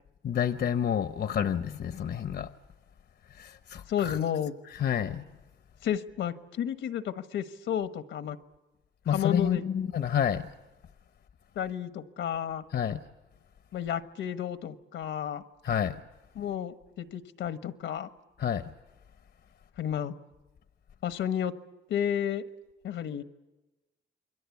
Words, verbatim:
大体もう分かるんですね、その辺が。そっそうです。か。もう、はい。せまあ、切り傷とか切創とか、まあ、まあ、刃その物で切辺なら、はい。ったりとか、はい。まあ、やけどとかはい。も出てきたりとか、はい。やはりまあ、場所によって、やはり